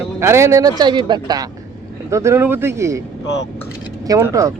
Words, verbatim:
আরে নেনা চাইবি ব্যাটা তোদের অনুভূতি কি? টক। কেমন টক?